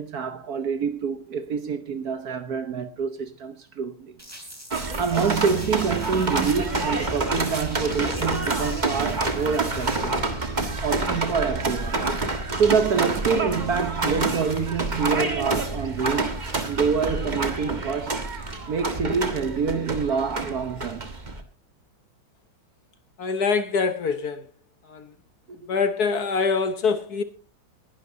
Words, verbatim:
have already proved efficient in the several metro systems globally. And once safety control reduced and the public transportation become far more accessible, option for everyone. So the collective impact less pollution, fewer cars on roads, lower commuting costs, make cities healthier in long, long term. I like that vision, and, but uh, I also feel